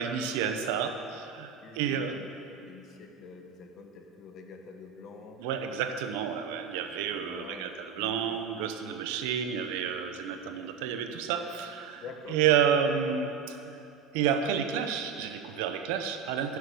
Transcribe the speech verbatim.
initié à ça et heu Des des siècles des albums tels que Regatta de blanc. Ouais, exactement, ouais, ouais. Il y avait, heu, Regatta de blanc, Ghost in the Machine, il y avait, heu, Zenyatta Mondatta, il y avait tout ça D'accord. et hem et après les Clash, j'ai découvert les Clash à l'inter